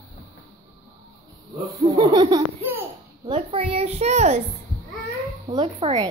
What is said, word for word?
Look for them. Look for your shoes. Look for it.